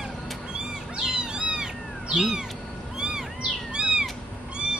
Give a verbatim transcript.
Hmm.